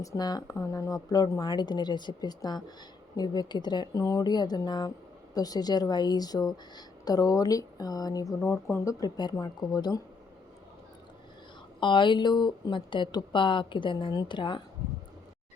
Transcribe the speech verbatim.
ನಾನು ಅಪ್ಲೋಡ್ ಮಾಡಿದ್ದೀನಿ ರೆಸಿಪೀಸ್ನ. ನೀವು ಬೇಕಿದ್ರೆ ನೋಡಿ ಅದನ್ನು ಪ್ರೊಸೀಜರ್ ವೈಸು ತರೋಲಿ ನೀವು ನೋಡಿಕೊಂಡು ಪ್ರಿಪೇರ್ ಮಾಡ್ಕೋಬೋದು. ಆಯಿಲು ಮತ್ತು ತುಪ್ಪ ಹಾಕಿದ ನಂತರ